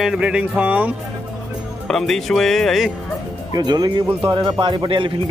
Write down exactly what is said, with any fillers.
breeding farm from this way है यो झोलुङ्गी bull तरेर पारिपट्टि elephant